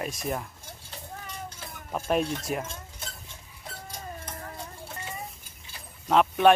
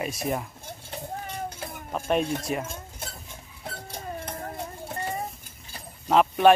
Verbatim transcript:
Siya patay jud siya na-apply